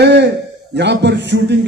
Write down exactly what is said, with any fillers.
यहाँ पर शूटिंग